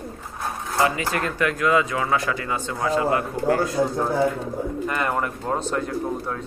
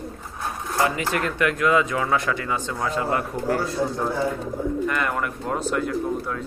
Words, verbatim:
আর নিচে কিন্তু এক জোড়া ঝর্ণা শাটিন আছে মাশাআল্লাহ, খুবই সুন্দর। হ্যাঁ, অনেক বড় সাইজের কবুতর।